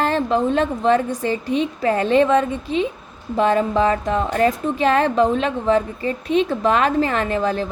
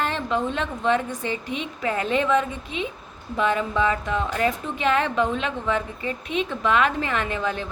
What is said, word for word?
है बहुलक वर्ग से ठीक पहले वर्ग की बारंबारता, और एफ टू क्या है बहुलक वर्ग के ठीक बाद में आने वाले